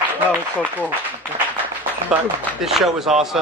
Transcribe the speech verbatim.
Oh, so cool. But this show was awesome.